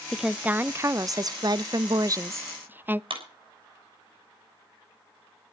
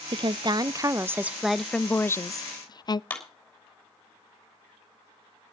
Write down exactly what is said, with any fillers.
because Don Carlos has fled from Borges, and